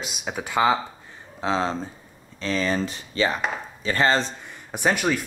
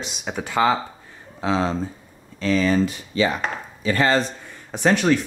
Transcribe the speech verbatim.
at the top, um, and yeah, it has essentially